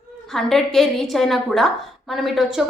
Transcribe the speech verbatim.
hundred కే reach అయినా కూడా మనం ఇటు వచ్చి